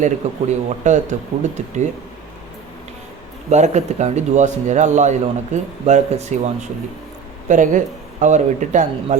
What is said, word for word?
இருக்கக்கூடிய ஒட்டகத்தை கொடுத்துட்டு பரக்கத்துக்காண்டி துவா செஞ்சார், அல்லாஹ் இதில் உனக்கு பரக்கத் செய்வான்னு சொல்லி. பிறகு அவரை விட்டுட்டு அந்த